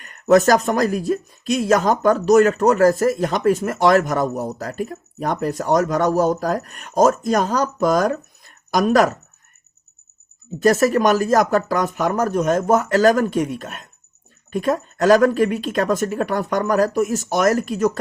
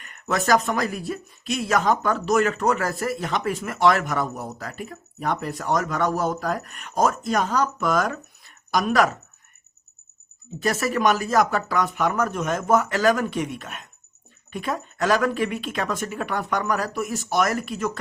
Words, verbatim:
वैसे आप समझ लीजिए कि यहाँ पर दो इलेक्ट्रोड ऐसे, यहाँ पे इसमें ऑयल भरा हुआ होता है, ठीक है, यहाँ पे ऐसे ऑयल भरा हुआ होता है और यहाँ पर अंदर जैसे कि मान लीजिए आपका ट्रांसफार्मर जो है वह ग्यारह केवी का है, ठीक है, ग्यारह केवी की कैपेसिटी का ट्रांसफार्मर है, तो इस ऑयल की जो